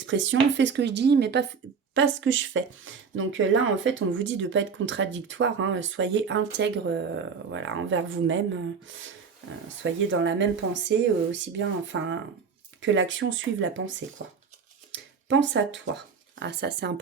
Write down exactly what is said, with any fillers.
expression, fais ce que je dis, mais pas, pas ce que je fais. Donc là, en fait, on vous dit de ne pas être contradictoire, hein, soyez intègre euh, voilà, envers vous-même, euh, soyez dans la même pensée, euh, aussi bien enfin, que l'action suive la pensée, quoi. Pense à toi. Ah, ça, c'est important.